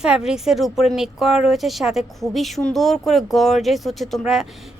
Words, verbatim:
ফ্যাব্রিক্সের উপরে মেক করা রয়েছে, সাথে খুবই সুন্দর করে গর্জিয়াস হচ্ছে তোমরা